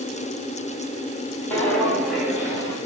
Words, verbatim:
(no speech)